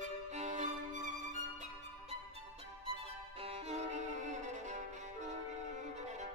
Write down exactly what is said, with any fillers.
(no speech)